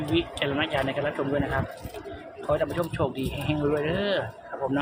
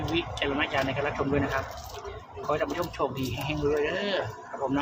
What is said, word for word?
วิจารณญาณในการรับชมด้วยนะครับขอให้ท่านผู้ชมโชคดีแห่งๆรวยๆเด้อครับผมนะ